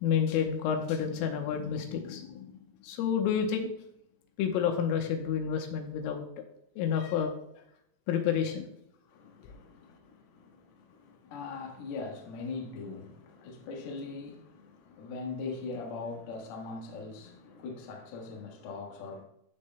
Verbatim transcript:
maintain confidence and avoid mistakes. So, do you think people often rush into investment without enough uh, preparation? Uh, yes, many do, especially when they hear about uh, someone else's quick success in the stocks or